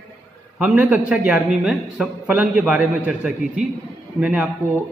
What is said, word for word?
हमने कक्षा ग्यारहवीं में फलन के बारे में चर्चा की थी। मैंने आपको